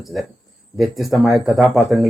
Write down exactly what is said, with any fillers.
വ്യത്യസ്തമായ കഥാപാത്രങ്ങൾ